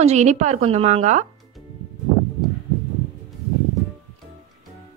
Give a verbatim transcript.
கொஞ்சம் இனிப்பாக இருக்கும் இந்த மாங்காய்.